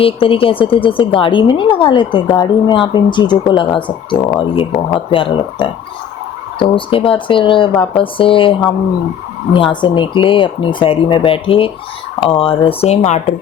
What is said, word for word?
एक तरीके ऐसे थे जैसे गाड़ी में नहीं लगा लेते, गाड़ी में आप इन चीज़ों को लगा सकते हो और ये बहुत प्यारा लगता है। तो उसके बाद फिर वापस से हम यहाँ से निकले, अपनी फेरी में बैठे और सेम आठ